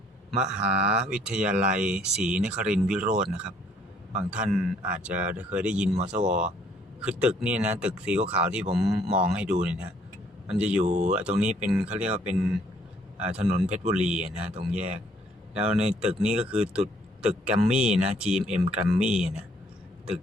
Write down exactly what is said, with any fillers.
มหาวิทยาลัยศรีนครินทร์วิโรจน์นะครับบางท่านอาจจะเคยได้ยินมสว.คือตึกนี่นะตึกสีขาวๆที่ผมมองให้ดูเนี่ยนะมันจะอยู่ตรงนี้เป็นเขาเรียกว่าเป็นถนนเพชรบุรีนะตรงแยกแล้วในตึกนี้ก็คือตึกตึกแกรมมี่นะ จี เอ็ม เอ็ม แกรมมี่นะตึก